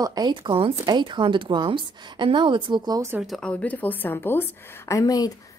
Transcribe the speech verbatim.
eight cones, eight hundred grams. And now let's look closer to our beautiful samples. I made